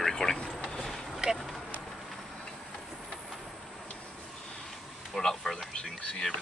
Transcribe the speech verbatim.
Recording. Okay. Put it out further so you can see everything.